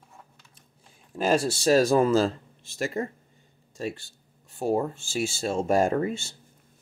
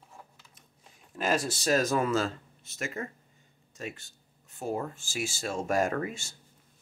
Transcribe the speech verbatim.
And as it says on the sticker, it takes four C-cell batteries.